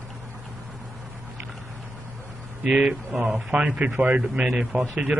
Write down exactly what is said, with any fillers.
ये five feet wide मैंने फॉसेज